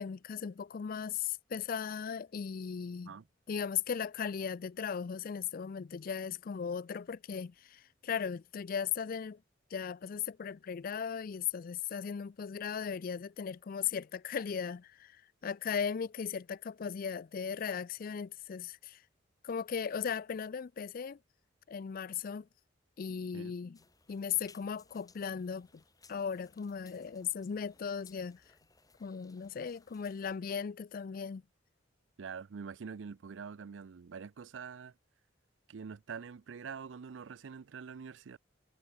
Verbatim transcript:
en mi casa un poco más pesada y Ah, digamos que la calidad de trabajos en este momento ya es como otro porque, claro, tú ya estás en el, ya pasaste por el pregrado y estás, estás haciendo un posgrado, deberías de tener como cierta calidad académica y cierta capacidad de redacción, entonces como que, o sea, apenas lo empecé en marzo sí. y, y me estoy como acoplando ahora como a esos métodos ya como, no sé, como el ambiente también. Claro, me imagino que en el posgrado cambian varias cosas que no están en pregrado cuando uno recién entra a la universidad.